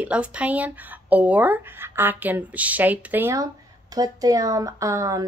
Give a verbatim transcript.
meatloaf pan, or I can shape them, put them um,